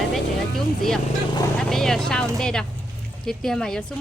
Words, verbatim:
Bé chuyện là chú gì à? Bé giờ sao không đây đâu? Chị kia mà giờ xuống